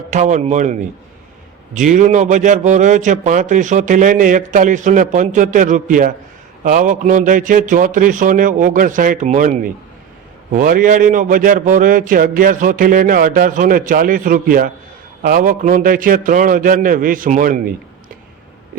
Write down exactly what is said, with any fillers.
અઠ્ઠાવન મણની. જીરુનો બજાર ભાવ રહ્યો છે પાંત્રીસોથી લઈને એકતાલીસો ને પંચોતેર રૂપિયા. આવક નોંધાઈ છે ચોત્રીસો ને ઓગણસાઠ મણની. વરિયાળીનો બજાર ભાવ રહ્યો છે અગિયારસોથી લઈને અઢારસો ને ચાલીસ રૂપિયા. આવક નોંધાઈ છે ત્રણ હજાર ને વીસ મણની.